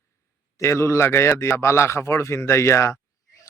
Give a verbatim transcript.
তেল উল লাগাইয়া দিয়া বালা কাপড় ফিন্দাইয়া